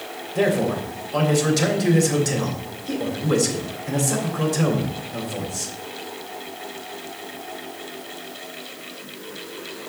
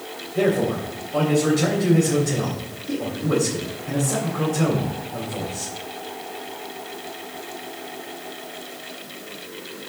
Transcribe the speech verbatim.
Therefore, on his return to his hotel, he ordered whiskey and a sepulchral tone of voice.